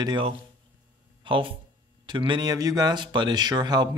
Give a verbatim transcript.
video help to many of you guys, but it sure helped me.